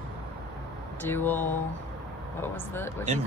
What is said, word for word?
dual, what was the, what